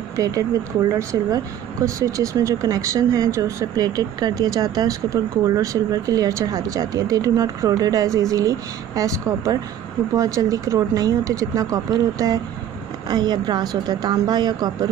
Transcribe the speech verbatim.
Plated with gold और silver. कुछ switches में जो कनेक्शन है जो उसे प्लेटेड कर दिया जाता है, उसके ऊपर गोल्ड और सिल्वर की लेयर चढ़ा दी जाती है। They do not corroded as easily as copper, वो बहुत जल्दी corrode नहीं होते जितना कॉपर होता है या ब्रास होता है। तांबा या कॉपर